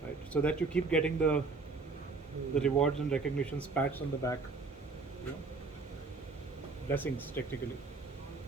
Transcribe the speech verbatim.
right? So that you keep getting the the rewards and recognitions, pats on the back, you know, blessings technically.